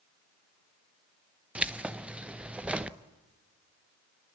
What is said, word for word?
(no speech)